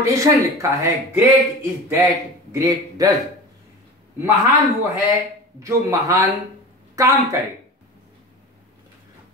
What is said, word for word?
Quotation लिखा है, great is that great does, महान वो है जो महान काम करे।